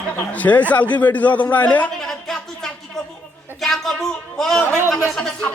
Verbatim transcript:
সেই চাল কি বেটি যাও তোমরা আইলে